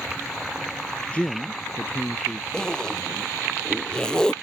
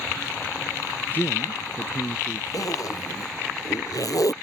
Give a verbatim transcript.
Jim, the pain-free